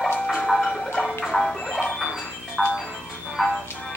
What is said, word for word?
(no speech)